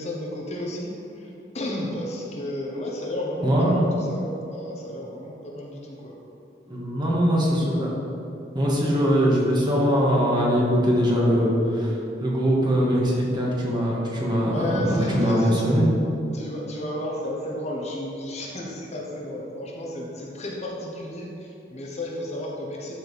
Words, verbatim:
Ça de mon côté aussi, parce que ouais, ça a l'air vraiment pas mal tout Moi, ça. Enfin, ça a l'air vraiment pas mal du tout, quoi. non, non, non, c'est super. Moi aussi, je vais, je vais sûrement aller écouter déjà le, le groupe euh, mexicain que tu m'as, que tu Ouais, m'as, que tu m'as mentionné. tu vas, tu vas voir, c'est assez drôle. je suis- je- c'est assez drôle. Franchement, c'est c'est très particulier, mais ça, il faut savoir qu'au Mexique,